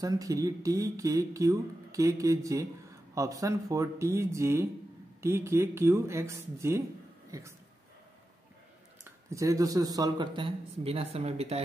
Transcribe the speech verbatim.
Option three T के Q के के जे, ऑप्शन फोर टी जे टी के क्यू एक्स जे एक्स। तो चलिए दोस्तों सॉल्व करते हैं बिना समय बिताए।